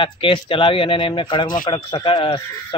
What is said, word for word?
case ચલાવી અને એમને કડકમાં કડક